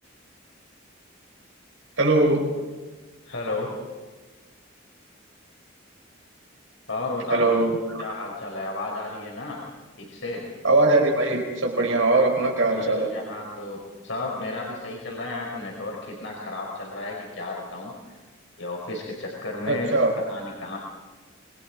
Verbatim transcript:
Hello. Hello. और hello. बताओ। क्या हाल चाल है? आवाज आ रही है ना ठीक से? आवाज आ रही भाई, सब बढ़िया। और अपना क्या हाल चाल है? यहाँ तो सब मेरा भी सही चल रहा है। यहाँ तो नेटवर्क ही इतना खराब चल रहा है कि क्या बताऊं। ये ऑफिस के चक्कर में अच्छा। पता नहीं कहाँ